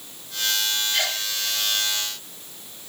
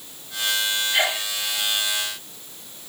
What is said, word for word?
(no speech)